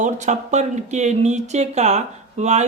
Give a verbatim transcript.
और छप्पर के नीचे का वायु